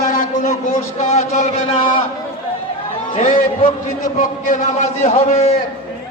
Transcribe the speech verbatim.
তারা কোনো ঘুষ খাওয়া চলবে না। এই প্রকৃতপক্ষে নামাজি হবে